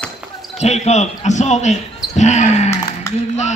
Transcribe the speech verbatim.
Jacob, I saw that.